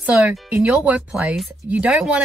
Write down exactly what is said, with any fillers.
So in your workplace, you don't want